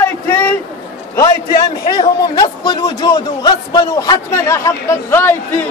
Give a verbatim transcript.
غايتي غايتي امحيهم من اصل الوجود وغصبا وحتما احقق غايتي.